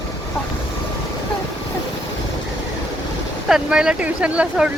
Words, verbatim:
तन्मयला ट्युशनला सोडलं.